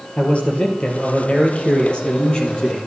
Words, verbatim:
I was the victim of a very curious illusion today.